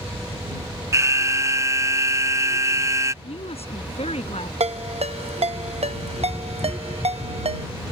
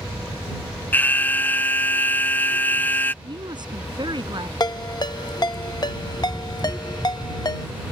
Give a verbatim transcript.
You must be very glad.